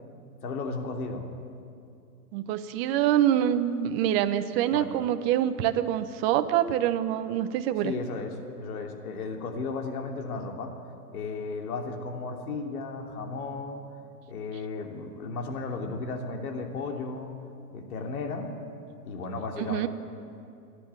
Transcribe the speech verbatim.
¿Sabes lo que es un cocido? Un cocido, no- mira, me suena como que es un plato con sopa, pero no, no estoy segura. Sí, eso es, eso es. E- El cocido básicamente es una sopa. Eh, lo haces con morcilla, jamón, eh, m- más o menos lo que tú quieras meterle, pollo, eh, ternera, y bueno, básicamente Ujú.